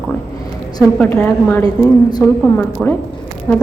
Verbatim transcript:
ಸ್ವಲ್ಪ ಡ್ರ್ಯಾಗ್ ಮಾಡಿದ್ವಿ, ಇನ್ನು ಸ್ವಲ್ಪ ಮಾಡ್ಕೊಳ್ಳಿ. ಅದು